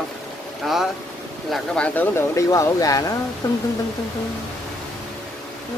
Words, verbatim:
Đó là các bạn tưởng tượng đi qua ổ gà nó tưng tưng tưng tưng tưng.